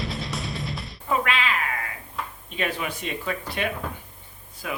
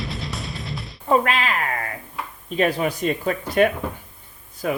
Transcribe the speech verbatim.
Alright! You guys want to see a quick tip? So